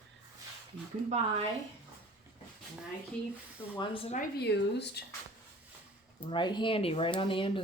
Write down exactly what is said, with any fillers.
You can buy, and I keep the ones that I've used right handy, right on the end of